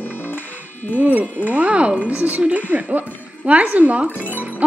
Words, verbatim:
Whoa, wow, this is so different. Why is it locked?